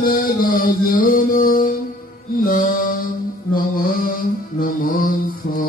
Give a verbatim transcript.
Rajana Nam Nama Naman